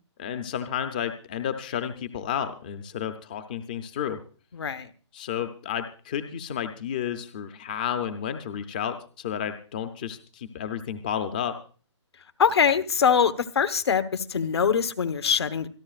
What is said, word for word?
And sometimes I end up shutting people out instead of talking things through. Right. So I could use some ideas for how and when to reach out so that I don't just keep everything bottled up. Okay, so the first step is to notice when you're shutting